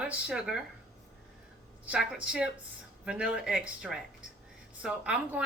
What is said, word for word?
sugar, chocolate chips, vanilla extract. So I'm going